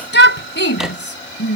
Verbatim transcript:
Stop Beavis.